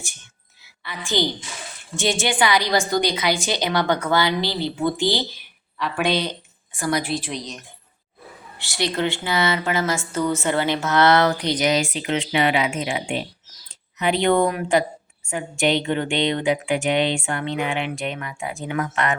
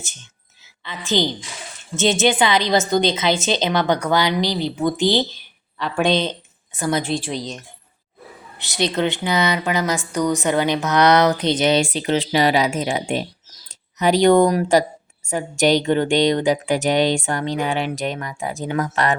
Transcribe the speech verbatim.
છે. આથી જે જે સારી વસ્તુ દેખાય છે એમાં ભગવાનની વિભૂતિ આપણે સમજવી જોઈએ. શ્રી કૃષ્ણ અર્પણમસ્તુ. સર્વને ભાવથી જય શ્રી કૃષ્ણ. રાધે રાધે. હરિઓમ તત્સત. જય ગુરુદેવ દત્ત. જય સ્વામિનારાયણ. જય માતાજી. નમઃ પાર્વતી.